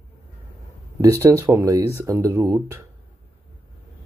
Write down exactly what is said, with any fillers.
Distance formula is under root